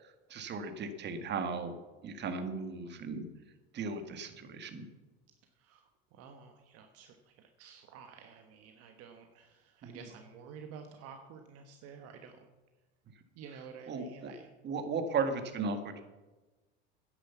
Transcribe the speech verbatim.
to sort of dictate how you kind of move and deal with this situation. Well, you know, I'm certainly gonna try. I mean, I don't I guess I'm worried about the awkwardness there. I don't you know what I Well, mean? wh- I what what part of it's been awkward?